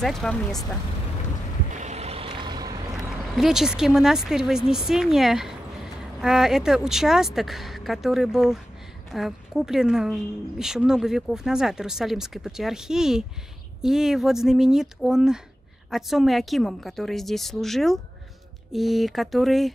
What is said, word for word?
показать вам место. Греческий монастырь Вознесения – это участок, который был куплен еще много веков назад Иерусалимской патриархией. И вот знаменит он отцом Иакимом, который здесь служил и который